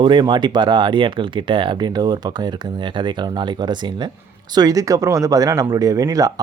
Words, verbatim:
அவரே மாட்டிப்பாரா அடியாட்கள் கிட்ட அப்படின்ற ஒரு பக்கம் இருக்குதுங்க கதைக்களம் நாளைக்கு வர சீனில். ஸோ இதுக்கப்புறம் வந்து பார்த்திங்கன்னா நம்மளுடைய வெண்ணிலா